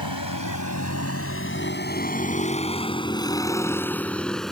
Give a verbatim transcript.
(no speech)